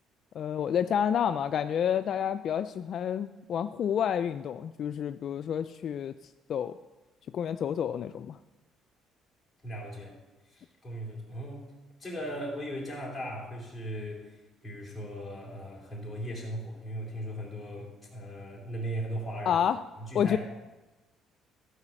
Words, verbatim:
呃，我在加拿大嘛，感觉大家比较喜欢玩户外运动，就是比如说去走，去公园走走那种嘛。了解，公寓中，嗯，这个我以为加拿大会是，比如说呃很多夜生活，因为我听说很多呃那边有很多华人啊，聚我觉在。